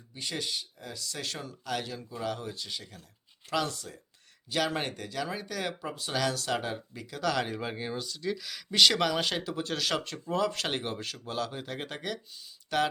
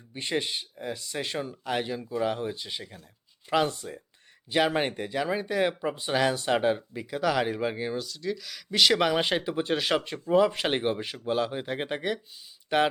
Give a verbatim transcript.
বিশেষ সেশন আয়োজন করা হয়েছে সেখানে ফ্রান্সে, জার্মানিতে জার্মানিতে প্রফেসর হ্যান্স আডার বিখ্যাত হাইডেলবার্গ ইউনিভার্সিটি, বিশ্বে বাংলা সাহিত্য প্রচারের সবচেয়ে প্রভাবশালী গবেষক বলা হয়ে থাকে তাকে। তার